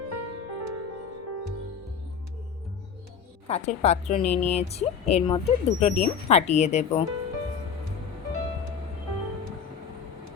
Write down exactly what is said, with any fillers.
কাচের পাত্র নিয়ে নিয়েছি, এর মধ্যে দুটো ডিম ফাটিয়ে দেব।